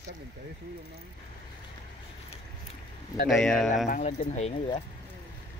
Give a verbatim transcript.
Chắc mình chạy xuống luôn đó. Này làm băng lên trên hiện hay gì vậy?